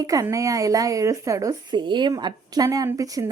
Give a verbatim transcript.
కన్నయ్య ఎలా ఏడుస్తాడో సేమ్ అట్లనే అనిపించింది.